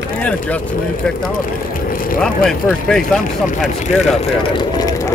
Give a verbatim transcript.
and adjust to the new technology. When I'm playing first base, I'm sometimes scared out there.